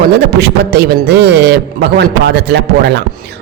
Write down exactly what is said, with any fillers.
வந்து அந்த புஷ்பத்தை வந்து பகவான் பாதத்தில் போடலாம்.